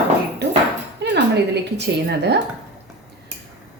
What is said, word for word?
ഇട്ടു. ഇനി നമ്മൾ ഇതിലേക്ക് ചെയ്യുന്നത്